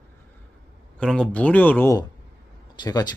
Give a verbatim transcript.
그런 거 무료로 제가 직접